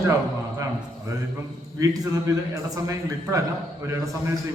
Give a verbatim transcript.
കാരണം അതായത് ഇപ്പം വീട്ടിൽ ചെന്നപ്പോൾ ഇത് ഇട സമയങ്ങളിൽ ഇപ്പോഴല്ല ഒരു ഇട സമയത്ത്